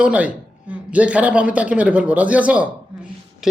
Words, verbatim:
নাই যে খারাপ আমি তাকে মেরে ফেলবো, রাজি আছো?